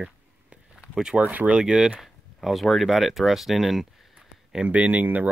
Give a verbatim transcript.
which works really good. I was worried about it thrusting and, and bending the